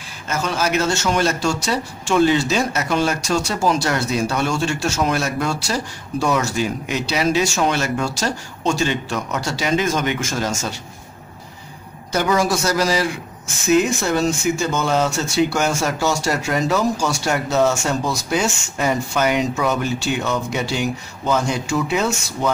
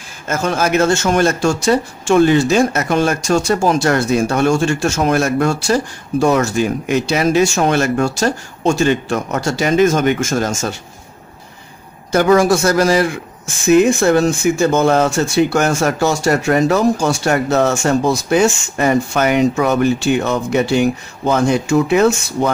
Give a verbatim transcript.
এখন আগে তাদের সময় লাগতে হচ্ছে চল্লিশ দিন, এখন লাগছে হচ্ছে পঞ্চাশ দিন, তাহলে অতিরিক্ত সময় লাগবে হচ্ছে দশ দিন। এই টেন ডেজ সময় লাগবে হচ্ছে অতিরিক্ত, অর্থাৎ টেন ডেজ হবে এই কোশ্চেনের আনসার। তারপর অঙ্ক সেভেনের সি, সেভেন সিতে বলা আছে three coins are টসড at random, construct the sample space and find probability of getting one head to tales, one